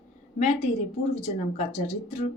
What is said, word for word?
मैं तेरे पूर्व जन्म का चरित्र